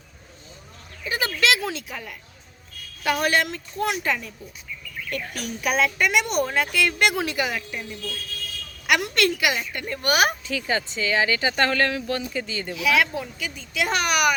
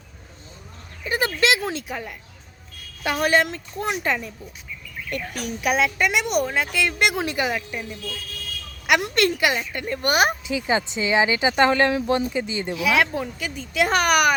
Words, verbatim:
এটা তো বেগুনি কালার, তাহলে আমি কোনটা নেব? এই পিঙ্ক কালারটা নেব নাকি এই বেগুনি কালারটা নেব? আমি পিঙ্ক কালারটা নেব। ঠিক আছে, আর এটা তাহলে আমি বোনকে দিয়ে দেবো। হ্যাঁ, বোনকে দিতে হয়।